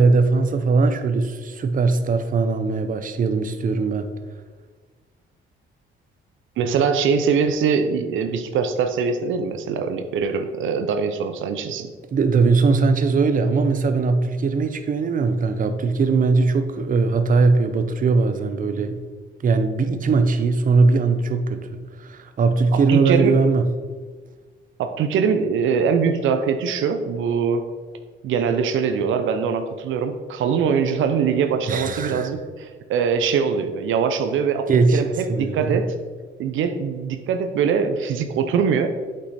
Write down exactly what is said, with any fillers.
Defansa falan şöyle süperstar falan almaya başlayalım istiyorum ben. Mesela şeyin seviyesi e, bir süperstar seviyesinde değil mi? Mesela örnek veriyorum e, Davinson Sanchez'in. De- Davinson Sanchez öyle ama mesela ben Abdülkerim'e hiç güvenemiyorum kanka. Abdülkerim bence çok e, hata yapıyor, batırıyor bazen böyle. Yani bir iki maç iyi, sonra bir anda çok kötü. Abdülkerim'e ben Abdülkerim güvenmem. Abdülkerim e, en büyük zafiyeti şu. Bu genelde şöyle diyorlar. Ben de ona katılıyorum. Kalın oyuncuların lige başlaması birazcık e, şey oluyor. Yavaş oluyor ve Abdülkerim Geç hep dikkat sinirleniyor. et. Get, dikkat et böyle fizik oturmuyor.